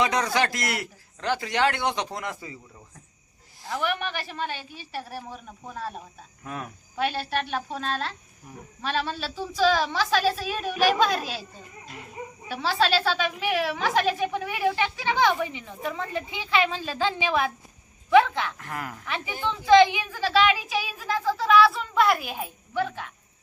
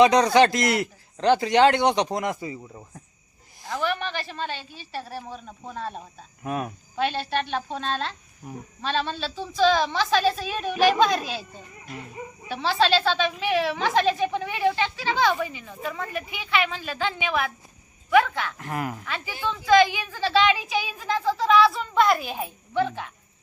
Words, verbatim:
Order साठी रात्री अडीच वाजता फोन असतो कुठं. अहो मगाशी मला एक इंस्टाग्राम वरनं फोन आला होता. पहिल्या स्टार्टला फोन आला. मला म्हणलं तुमचं मसाल्याचं व्हिडिओ लय भारी आहे. तर मसाल्याचं आता मसाल्याचे पण व्हिडिओ टाकते ना भाऊ बहिणीनं. तर म्हणलं ठीक आहे म्हणलं धन्यवाद बर का. आणि ते तुमचं इंजिन गाडीच्या इंजिनाचं तर अजून भारी आहे बर का.